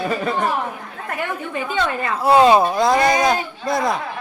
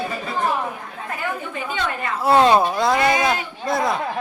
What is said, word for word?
大家要求别掉的了。哦，来来来，妹子。